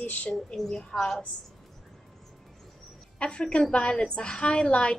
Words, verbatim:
position in your house. African violets are highlight